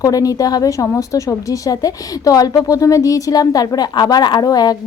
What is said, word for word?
করে নিতে হবে সমস্ত সবজির সাথে। তো অল্প প্রথমে দিয়েছিলাম, তারপরে আবার আরও এক